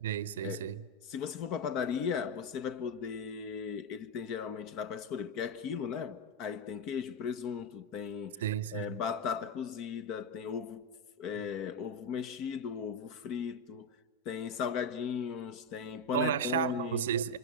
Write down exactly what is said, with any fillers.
Sei, sei, sei. Se você for para padaria, você vai poder. Ele tem geralmente dá para escolher, porque é aquilo, né? Aí tem queijo, presunto, tem Sei, é, sei. batata cozida, tem ovo, é, ovo mexido, ovo frito, tem salgadinhos, tem Pão na chapa, panetone. vocês.